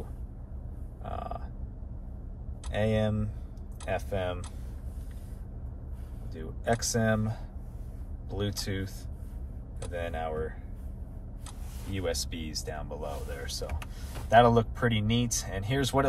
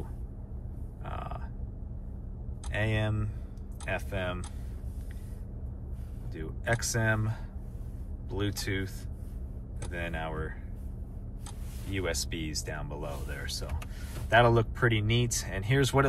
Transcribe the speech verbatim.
uh, A M, F M, do X M, Bluetooth, and then our U S Bs down below there. So that'll look pretty neat. And here's what it